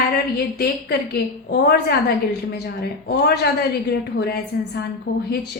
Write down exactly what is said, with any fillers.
error ये देख करके और ज़्यादा गिल्ट में जा रहे हैं, और ज़्यादा रिग्रेट हो रहा है इस इंसान को, हिच